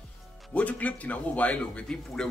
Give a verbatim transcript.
वो जो क्लिप थी ना वो वायरल हो गई थी पूरे